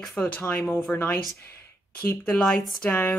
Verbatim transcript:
full time overnight. Keep the lights down.